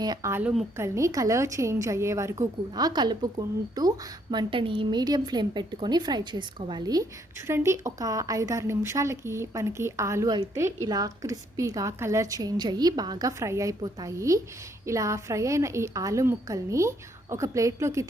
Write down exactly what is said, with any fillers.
ఆలు ముక్కల్ని colour change అయ్యే వరకు కూడా కలుపుకుంటూ మంటని మీడియం ఫ్లేమ్ పెట్టుకొని ఫ్రై చేసుకోవాలి. చూడండి, ఒక ఐదారు నిమిషాలకి మనకి ఆలు అయితే ఇలా క్రిస్పీగా కలర్ చేంజ్ అయ్యి బాగా ఫ్రై అయిపోతాయి. ఇలా ఫ్రై అయిన ఈ ఆలు ముక్కల్ని ఒక ప్లేట్లోకి